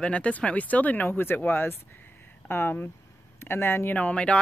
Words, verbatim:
And at this point, we still didn't know whose it was. Um, and then, you know, my daughter